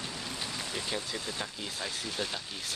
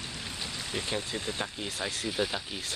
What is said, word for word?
You can see the duckies. I see the duckies.